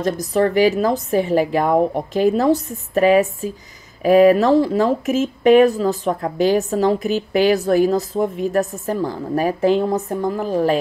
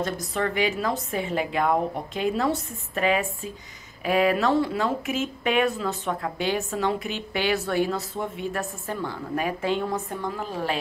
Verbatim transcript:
de absorver e não ser legal, ok? Não se estresse, é, não, não crie peso na sua cabeça, não crie peso aí na sua vida essa semana, né? Tenha uma semana leve.